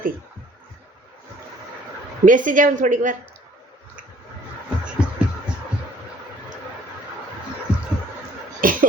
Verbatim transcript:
બેસી જાવ ને થોડીક વાર.